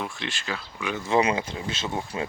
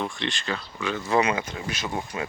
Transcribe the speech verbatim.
Річка вже два метри, більше двох метрів.